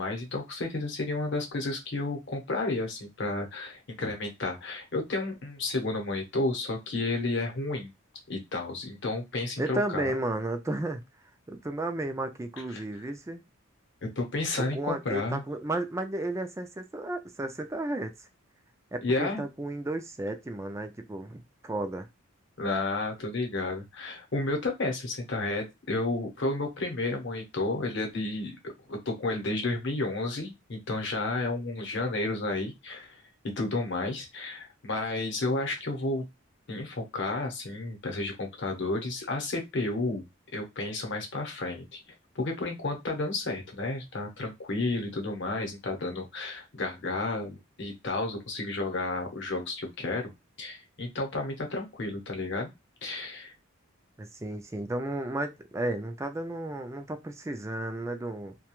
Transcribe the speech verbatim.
mais, então com certeza seria uma das coisas que eu compraria assim para incrementar. Eu tenho um, um segundo monitor, só que ele é ruim e tal, então eu penso em Eu também, trocar. mano. Eu tô, eu tô na mesma aqui, inclusive. Esse, Eu tô tô pensando em com um aqui, tá comprar. com, mas, mas ele é sessenta sessenta Hz. É E porque ele tá é? com Windows sete, mano. Aí, tipo, foda. Ah, tô ligado. O meu também é sessenta Hz. Eu, foi o meu primeiro monitor. Ele é de. Eu tô com ele desde dois mil e onze, então já é uns janeiros aí e tudo mais. Mas eu acho que eu vou enfocar, assim, em peças de computadores. A C P U eu penso mais pra frente. Porque por enquanto tá dando certo, né? Tá tranquilo e tudo mais, não tá dando gargalo e tal. Eu consigo jogar os jogos que eu quero. Então pra mim tá tranquilo, tá ligado? Sim, sim. Então, não- mas, é, não tá dando, não tá precisando, né, do,